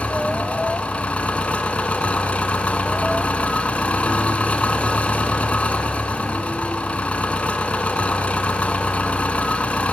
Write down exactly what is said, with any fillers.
(no speech)